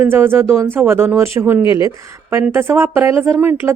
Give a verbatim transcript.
जवळजवळ दोन सव्वा दोन वर्ष होऊन गेलेत, पण तसं वापरायला जर म्हटलं